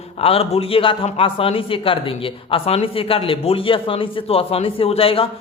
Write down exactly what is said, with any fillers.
अगर बोलिएगा तो हम आसानी से कर देंगे, आसानी से कर ले, बोलिए आसानी से तो आसानी से हो जाएगा।